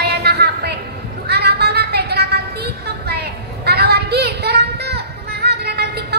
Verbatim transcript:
Aya na H P. Nu arabal na teh gerakan TikTok bae. Tara wargi terang teu kumaha gerakan TikTok.